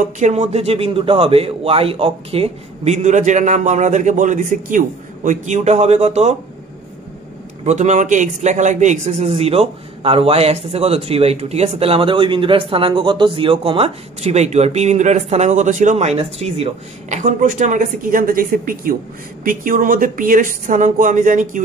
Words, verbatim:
অক্ষের মধ্যে যে বিন্দুটা হবে ওয়াই অক্ষে বিন্দুটা যেটা নাম আমাদেরকে বলে দিছে কিউ, ওই কিউটা হবে কত, প্রথমে আমাকে এক্স লেখা লাগবে, এক্স এসে জিরো আর ওয়াই আসতেছে কত থ্রি বাই টু। ঠিক আছে, তাহলে আমাদের ওই বিন্দুটার স্থানাঙ্ক কত zero comma three by two, R P বিন্দুটার স্থানাঙ্ক কত ছিল মাইনাস থ্রি জিরো। এখন প্রশ্ন আমার কাছে কি জানতে চাইছে পি কিউ, পি কিউর মধ্যে পি এর স্থানাঙ্ক আমি জানি কিউ